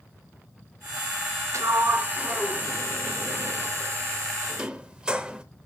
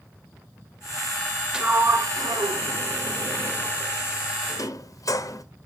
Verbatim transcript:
(no speech)